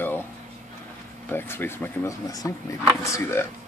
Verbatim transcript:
Backspace mechanism. I think maybe you can see that.